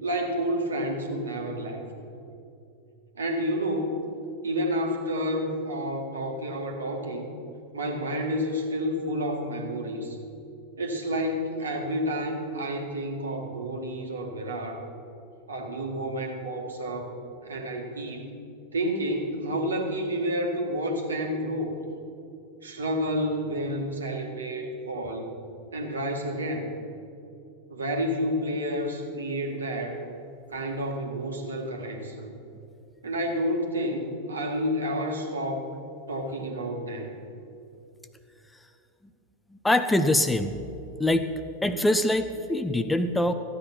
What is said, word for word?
like old friends who never left. And you know, even after of talking our talking, my mind is still full of memories. It's like every time I think of Dhoni's or Virat, a new moment pops up, and I keep thinking how lucky we were to watch them grow, struggle, win, celebrate, fall, and rise again. Very few players create that kind of emotional connection. And I don't think I will ever stop talking about them. I feel the same. Like, it feels like we didn't talk